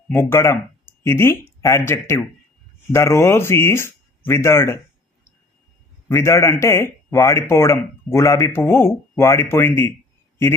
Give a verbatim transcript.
ముగ్గడం, ఇది adjective. The rose is విదర్డ్. విదర్డ్ అంటే వాడిపోవడం, గులాబీ పువ్వు వాడిపోయింది. ఇది